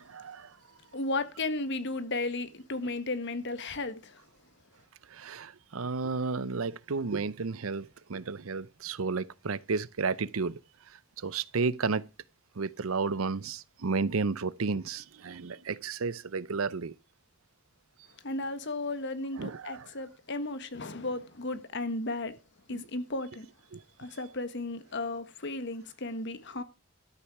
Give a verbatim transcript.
What can we do daily to maintain mental health? Uh, like to maintain health, mental health. So like practice gratitude. So stay connect with loved ones, maintain routines, and exercise regularly. And also, learning to accept emotions, both good and bad, is important. Uh, suppressing uh, feelings can be harmful.